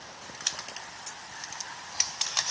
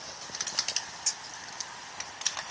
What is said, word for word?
(no speech)